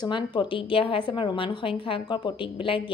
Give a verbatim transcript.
কিছুমান প্ৰতীক দিয়া হৈ আছে আমাৰ ৰোমান সংখ্যাংকৰ প্ৰতীকবিলাক